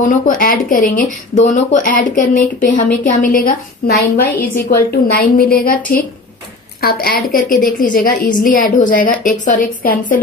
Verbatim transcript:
दोनों को ऐड करेंगे, दोनों को ऐड करने पे हमें क्या मिलेगा, nine Y is equal to nine मिलेगा। ठीक, आप ऐड करके देख लीजिएगा, इजिली ऐड हो जाएगा, एक्स और एक्स कैंसिल